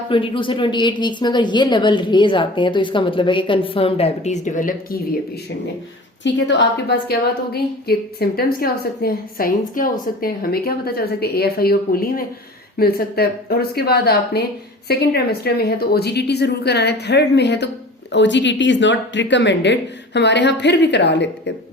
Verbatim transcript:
बाईस से अट्ठाईस वीक्स में अगर ये लेवल रेज आते हैं तो इसका मतलब है कि कंफर्म डायबिटीज डेवलप की हुई है पेशेंट ने। ठीक है, तो आपके पास क्या बात हो गई कि सिम्टम्स क्या हो सकते हैं, साइंस क्या हो सकते हैं, हमें क्या पता चल सकता है, एएफआई और पोली में मिल सकता है। और उसके बाद आपने सेकेंड ट्राइमेस्टर में है तो ओजीडीटी जरूर कराना है, थर्ड में है तो ओजीडीटी इज नॉट रिकमेंडेड, हमारे यहाँ फिर भी करा लेते हैं।